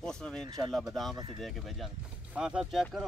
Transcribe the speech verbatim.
उसमें इंशाल्लाह बादाम से दे के भेजांगे। हाँ सब चेक करो।